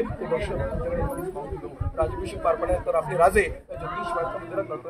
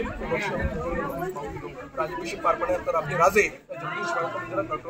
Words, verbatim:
राजभिषेक पार पडल्यानंतर आपले राजे जगदीश महाराज मंदिरात